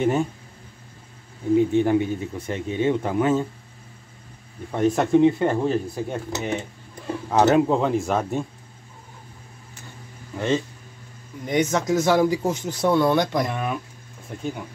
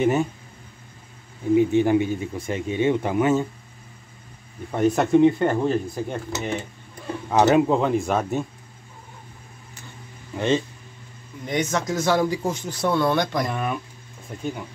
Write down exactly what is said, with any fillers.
né? E medir na medida que você querer, o tamanho. E fazer isso aqui no ferrugem, gente. Isso aqui é, é arame galvanizado, hein? Aí. Não é esses aqueles arames de construção não, né, pai? Não, isso aqui não.